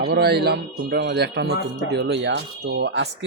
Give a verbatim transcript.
আবারও আইলাম তোমরা মাঝে একটা নতুন ভিডিও লইয়া। তো আজকে